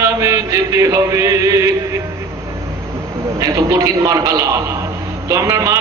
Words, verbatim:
যেতে হবে, এত কঠিন মারহালা। তো আমরা